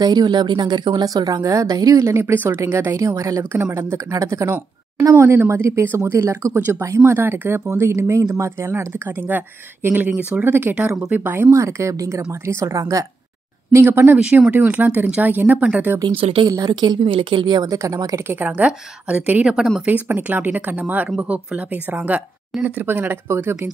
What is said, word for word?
தைரியம் இல்லை அப்படின்னு அங்கே இருக்கவங்களாம் சொல்கிறாங்க. தைரியம் இல்லைன்னு எப்படி சொல்கிறீங்க? தைரியம் வர அளவுக்கு நம்ம நடந்து நடந்துக்கணும். நம்ம வந்து இந்த மாதிரி பேசும்போது எல்லாருக்கும் கொஞ்சம் பயமாக தான் இருக்குது. அப்போ வந்து இனிமேல் இந்த மாதிரியெல்லாம் நடந்துக்காதீங்க, எங்களுக்கு நீங்கள் சொல்கிறத கேட்டால் ரொம்பவே பயமாக இருக்குது அப்படிங்கிற மாதிரி சொல்கிறாங்க. நீங்கள் பண்ண விஷயம் மட்டும் இவங்களுக்குலாம் தெரிஞ்சால் என்ன பண்ணுறது அப்படின்னு சொல்லிட்டு எல்லாரும் கேள்வி மேலே கேள்வியாக வந்து கண்ணம்மா கிட்ட கேட்குறாங்க. அது தெரியறப்ப நம்ம ஃபேஸ் பண்ணிக்கலாம் அப்படின்னு கண்ணம்மா ரொம்ப ஹோப்ஃபுல்லாக பேசுகிறாங்க. என்னென்ன திருப்பங்கள் நடக்க போகுது அப்படின்னு